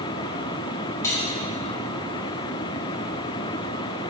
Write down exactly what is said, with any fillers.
(no speech)